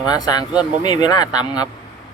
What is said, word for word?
มาสร้างส่วนบ่มีเวลาตำครับ